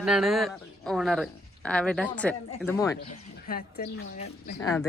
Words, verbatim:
എന്നാണ് ഓണർ അവിടെ അച്ഛൻ ഇത് മോൻ അതെ